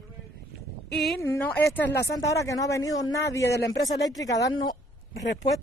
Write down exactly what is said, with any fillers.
Y no, esta es la santa hora que no ha venido nadie de la empresa eléctrica a darnos respuesta.